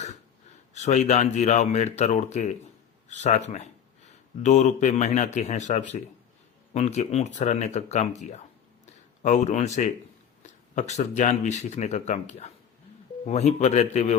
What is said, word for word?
शहीद दानजी राव मेड़ता रोड के साथ में दो रुपये महीना के हिसाब से उनके ऊँट चराने का काम किया और उनसे अक्सर ज्ञान भी सीखने का काम किया। वहीं पर रहते हुए